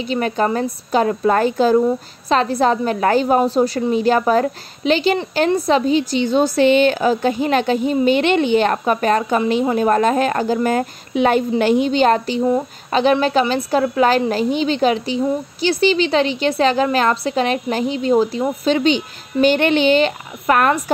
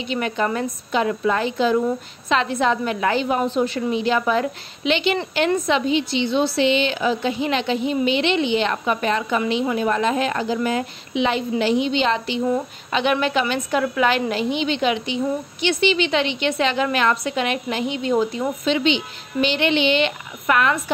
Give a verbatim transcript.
कि मैं कमेंट्स का रिप्लाई करूं, साथ ही साथ मैं लाइव आऊं सोशल मीडिया पर, लेकिन इन सभी चीज़ों से कहीं ना कहीं मेरे लिए आपका प्यार कम नहीं होने वाला है। अगर मैं लाइव नहीं भी आती हूं, अगर मैं कमेंट्स का रिप्लाई नहीं भी करती हूं, किसी भी तरीके से अगर मैं आपसे कनेक्ट नहीं भी होती हूं, फिर भी मेरे लिए फैंस